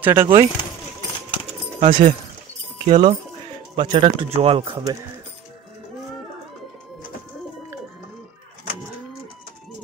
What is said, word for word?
বাচ্চাটা কই আছে? কি হলো? বাচ্চাটা একটু জল খাবে।